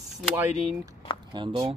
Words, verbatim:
sliding handle.